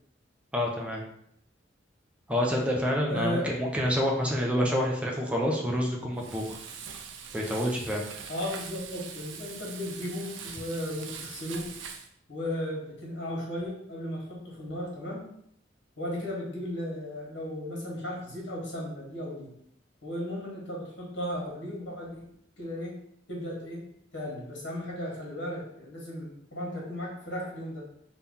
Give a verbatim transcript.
اه تمام. هو تصدق فعلا انا ممكن اه ممكن اشوح مثلا يا دوب اشوح الفراخ وخلاص والرز يكون مطبوخ، ما يطولش فعلا. آه، بالظبط، انت انت بتجيبه و- وبتغسله وبتنقعه شويه قبل ما تحطه في النار، تمام. وبعد كده بتجيب ال- لو مثلا مش عارف زيت او سمنه، دي او دي. والمهم ان انت بتحطها قبليه، وبعد كده ايه تبدا ت- ايه تقلب. بس اهم حاجه خلي بالك، لازم طبعا انت هيكون معاك فراخ في اليوم ده.